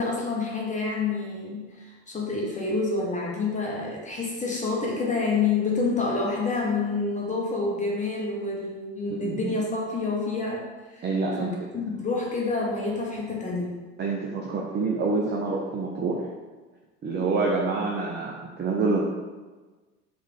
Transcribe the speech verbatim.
أصلًا حاجة يعني شاطئ الفيروز والّا عجيبة، تحس الشواطئ كده يعني بتنطق لوحدها من النضافة والجمال وال إن الدنيا صافية فيها، هي فك بتروح كده ميتها في حتة تانية. انت فكرتيني باول سنه رحت مطروح، اللي هو يا جماعه انا كنت نازل